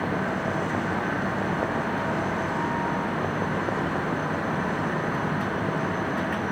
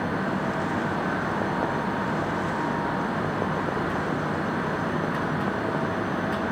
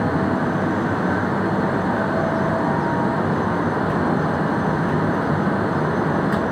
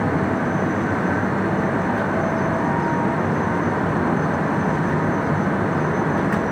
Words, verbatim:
(no speech)